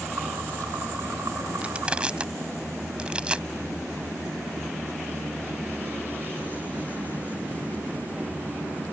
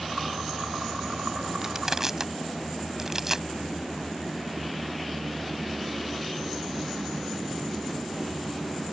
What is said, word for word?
(no speech)